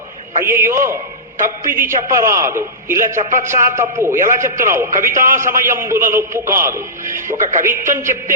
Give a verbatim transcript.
అయ్యయ్యో తప్పిది చెప్పరాదు, ఇలా చెప్పచ్చా తప్పు, ఎలా చెప్తున్నావు? కవితా సమయంబున నొప్పు కాదు. ఒక కవిత్వం చెప్తే